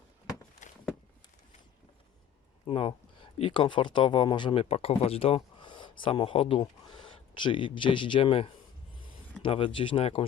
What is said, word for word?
No i komfortowo możemy pakować do samochodu, czy gdzieś idziemy, nawet gdzieś na jakąś